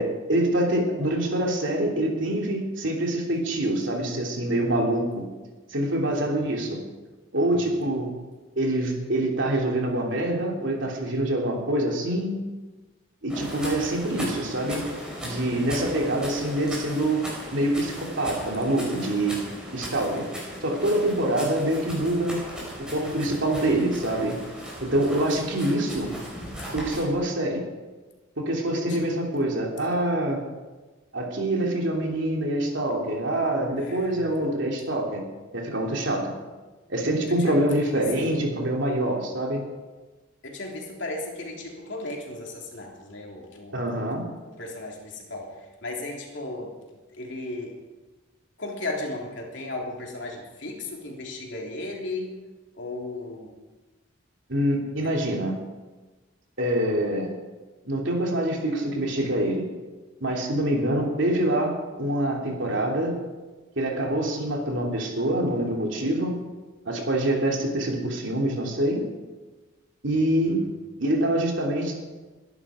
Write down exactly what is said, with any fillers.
Ele vai ter, durante toda a série, ele teve sempre esse feitio, sabe? Ser assim, meio maluco. Sempre foi baseado nisso. Ou, tipo, ele, ele tá resolvendo alguma merda, ou ele tá fugindo de alguma coisa assim. E, tipo, mas é sempre isso, sabe? De, dessa pegada, assim, dele sendo meio psicopata, maluco, de stalker. Só que toda temporada meio que muda o ponto principal dele, sabe? Então eu acho que isso foi o que salvou a série. Porque se você tem a mesma coisa, ah, aqui ele é filho de uma menina e é stalker, ah, depois é outro e é stalker, ia ficar muito chato. É sempre tipo um problema diferente, um problema maior, sabe? Eu tinha visto, parece que ele tipo comete os assassinatos, né? O, o, uhum. o personagem principal. Mas aí, tipo, ele. Como que é a dinâmica? Tem algum personagem fixo que investiga ele? Ou. Hum, imagina. É... Não tem um personagem fixo que investiga ele. Mas, se não me engano, teve lá uma temporada que ele acabou sim matando uma pessoa, não lembro o motivo. Acho que pode até ter sido por ciúmes, não sei. E ele estava justamente